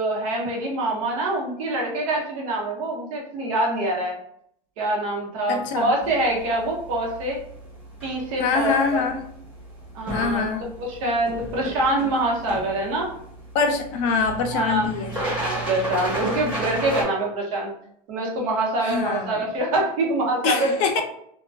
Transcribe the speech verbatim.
तो है मेरी मामा ना, उनके लड़के का एक्चुअली नाम है वो, मुझे एक्चुअली याद नहीं आ रहा है क्या नाम था। अच्छा। प से है क्या वो, प से, टी से हाँ था हाँ क्या? हाँ हाँ हाँ, तो हाँ। वो शायद प्रशांत महासागर है ना। पर हाँ, प्रशांत हाँ, ही है। प्रशांत उनके लड़के का नाम है प्रशांत, तो मैं उसको महासागर महासागर हाँ। चिढ़ाती हूँ, महासागर